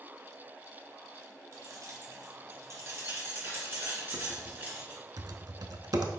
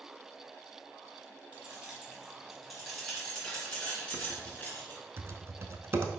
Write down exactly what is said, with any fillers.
(no speech)